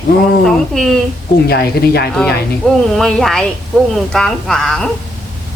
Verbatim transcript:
สองทีกุ้งใหญ่คือในใหญ่ตัวใหญ่นี่กุ้งไม่ใหญ่กุ้งกลางกลาง